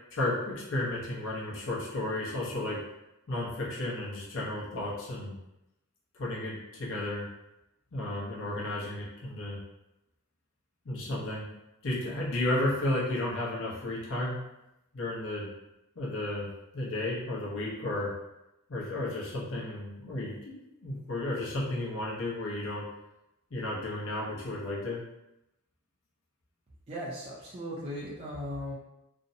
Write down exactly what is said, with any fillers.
start experimenting, running with short stories, also like nonfiction and just general thoughts, and putting it together um, and organizing it into, into something. Do you, do you ever feel like you don't have enough free time during the the the day or the week, or or, or is there something, or, you, or is there something you want to do where you don't you're not doing now, but you would like to? Yes, absolutely. Uh,